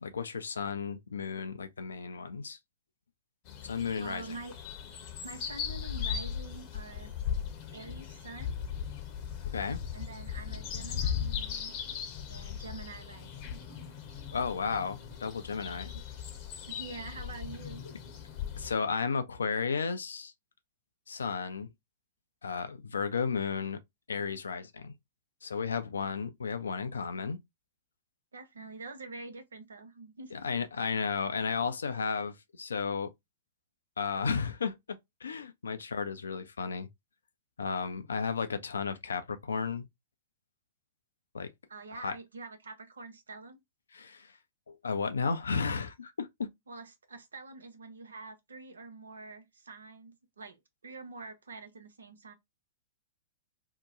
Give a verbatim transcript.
Like, what's your sun, moon, like the main ones? Sun, moon, and uh, rising. My, my sun, moon, and rising are Aries sun. Okay. And then I'm a Gemini moon and Gemini rising. Oh, wow. Double Gemini. Yeah, how about you? So I'm Aquarius sun, uh, Virgo moon, Aries rising. So we have one, we have one in common. Definitely. Those are very different though. Yeah, I, I know. And I also have, so uh, my chart is really funny. Um, I have like a ton of Capricorn. Like, oh yeah? High... Do you have a Capricorn stellium? A what now? Well, a, a stellium is when you have three or more signs, like three or more planets in the same sign.